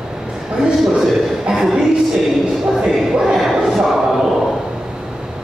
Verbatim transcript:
But this was it. After these things, what things? What happened? What are you talking about, Lord?